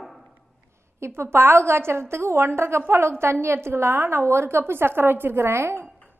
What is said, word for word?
இப்போ பாவு காய்ச்சறதுக்கு ஒன்றரை கப்பு அளவுக்கு தண்ணி எடுத்துக்கலாம். நான் ஒரு கப்பு சர்க்கரை வச்சுருக்கிறேன்.